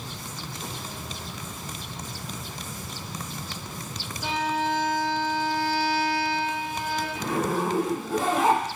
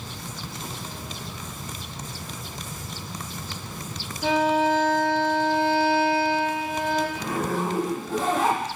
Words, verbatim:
(no speech)